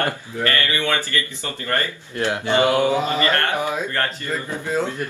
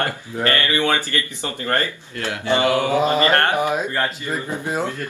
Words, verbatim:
Yeah. And we wanted to get you something, right? Yeah. So, uh, on behalf, right. we got you.